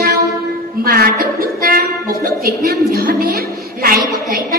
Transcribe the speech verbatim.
Mà đất nước ta, một nước Việt Nam nhỏ bé, lại có thể đánh